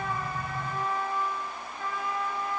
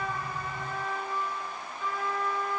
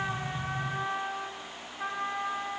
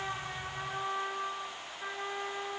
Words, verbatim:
(no speech)